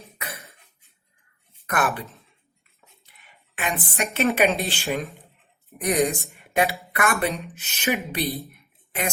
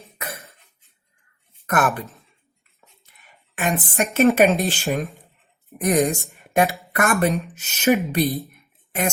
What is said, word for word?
carbon. And second condition is that carbon should be